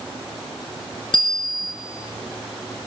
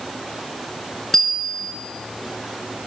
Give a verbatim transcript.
(no speech)